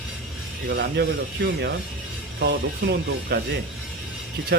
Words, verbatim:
이걸 압력을 더 키우면 더 높은 온도까지 기차